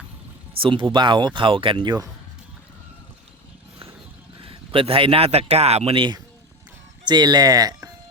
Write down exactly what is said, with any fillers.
ซุ่มผู้บ่าวเผากันอยู่เพื่อนไทยหน้าตะก้ามื้อนี้เจแล